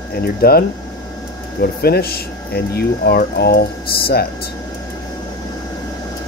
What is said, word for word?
and you're done. Go to finish, and you are all set.